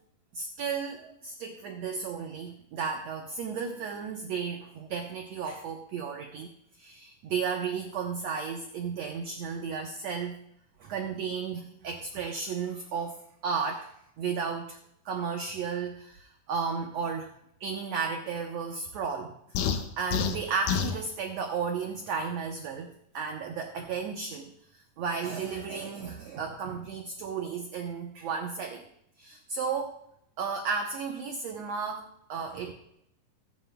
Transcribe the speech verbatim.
Still stick with this only that uh, single films, they definitely offer purity. They are really concise, intentional, they are self contained expressions of art without commercial um, or any narrative or sprawl. And they actually respect the audience time as well and the attention while delivering uh, complete stories in one setting. So, uh, absolutely, cinema uh, it